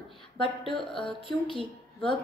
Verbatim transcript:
but uh, क्योंकि verb